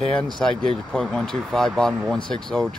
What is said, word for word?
ten, side gauge point one two five, bottom one six zero.